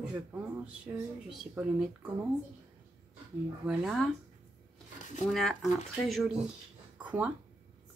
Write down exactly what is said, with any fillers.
je pense. Je ne sais pas le mettre comment. Donc, voilà. On a un très joli coin